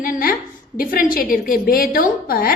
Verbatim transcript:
என்னென்ன டிஃபரன்ஷியேட் இருக்கு? பேதோங் பர்